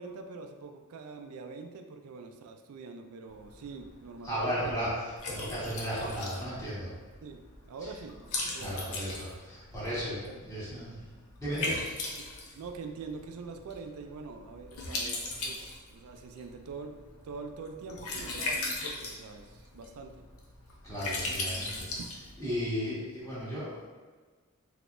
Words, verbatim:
Pero hace poco cambié a veinte porque, bueno, estaba estudiando, pero sí, normalmente. Ah, bueno, claro, porque haces la jornada, ¿no? Entiendo. Sí, ahora sí. Claro, por eso. Por eso, eso. Dime. No, que entiendo que son las cuarenta y, bueno, a ver, ¿sabes? O sea, se siente todo, todo, todo el tiempo, ¿sabes? Bastante. Claro, claro. Y, y bueno, yo